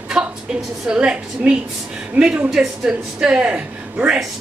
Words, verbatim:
cut into select meats, middle distance stare, breast